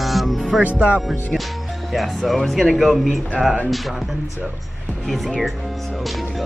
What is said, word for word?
Um, first stop, we're just gonna, yeah, so I was gonna go meet uh, Jonathan, so he's here, so we need to go.